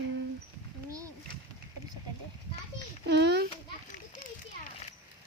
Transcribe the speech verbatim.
मी करू शकते.